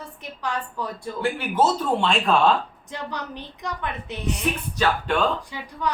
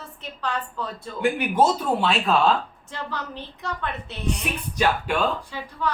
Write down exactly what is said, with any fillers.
उसके पास पहुंचो. When we go through Micah, जब हम मीका पढ़ते हैं, sixth chapter, छठवां